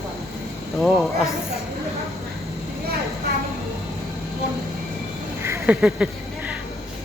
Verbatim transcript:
โอ้อะ